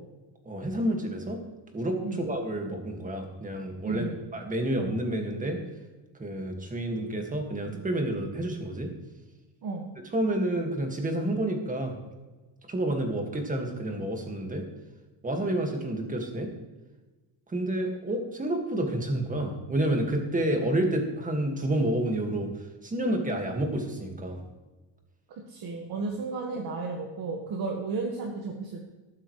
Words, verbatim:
어, 해산물집에서 음. 우럭초밥을 먹은 거야. 그냥 원래 음. 메뉴에 없는 메뉴인데 그 주인분께서 그냥 특별 메뉴로 해주신 거지. 어. 처음에는 그냥 집에서 한 거니까 초밥 안에 뭐 없겠지 하면서 그냥 먹었었는데 와사비 맛이 좀 느껴지네. 근데 어 생각보다 괜찮은 거야. 왜냐면은 그때 어릴 때 한 두 번 먹어본 이후로 십 년 넘게 아예 안 먹고 있었으니까. 그치. 어느 순간에 나이를 먹고 그걸 우연치 않게 접했을